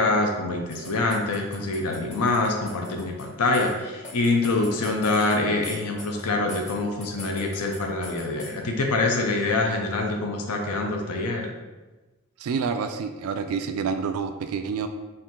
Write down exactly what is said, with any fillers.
con veinte estudiantes, conseguir a alguien más, compartir mi pantalla y de introducción dar eh, ejemplos claros de cómo funcionaría Excel para la vida diaria. ¿A ti te parece la idea general de cómo está quedando el taller? Sí, la verdad sí. Ahora que dice que eran grupos pequeños,